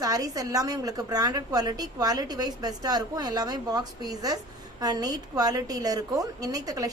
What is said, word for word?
சாரீஸ் எல்லாமே உங்களுக்கு branded quality, quality wise பெஸ்டா இருக்கும். எல்லாமே பாக்ஸ் பீசஸ், நீட் குவாலிட்டியில இருக்கும். இன்னைக்கு கலெக்ஷன்